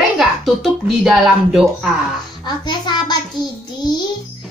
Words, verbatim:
Boleh nggak tutup di dalam doa? Oke sahabat Kidi,